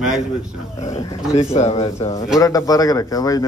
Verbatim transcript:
Match पूरा डब्बा रख रखा है भाई ने।